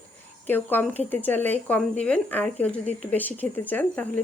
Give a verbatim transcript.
কেউ কম খেতে চাইলে কম দিবেন, আর কেউ যদি একটু বেশি খেতে চান তাহলে